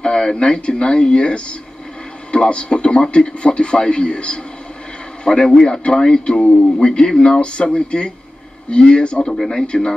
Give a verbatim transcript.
uh, ninety-nine years plus automatic forty-five years. But then we are trying to, we give now seventy years out of the ninety-nine.